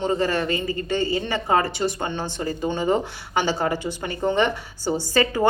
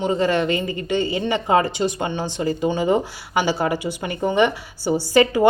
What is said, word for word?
முருகரை வேண்டிக்கிட்டு என்ன கார்டு சூஸ் பண்ணணும்னு சொல்லி தோணுதோ அந்த கார்டை சூஸ் பண்ணிக்கோங்க. So set